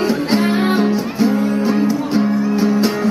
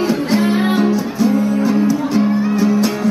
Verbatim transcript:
(no speech)